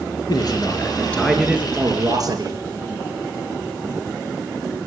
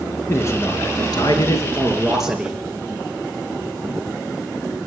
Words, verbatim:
It is not agile, it is velocity.